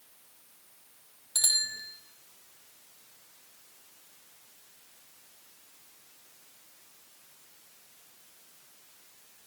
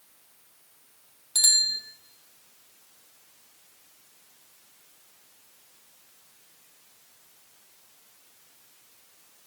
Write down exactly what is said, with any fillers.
(no speech)